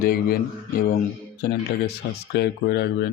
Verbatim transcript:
দেখবেন এবং চ্যানেলটাকে সাবস্ক্রাইব করে রাখবেন।